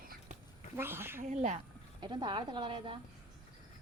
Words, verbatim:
അല്ല ഏറ്റവും താഴത്തെ കളർ ഏതാ?